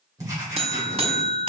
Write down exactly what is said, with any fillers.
(no speech)